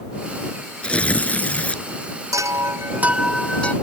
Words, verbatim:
(no speech)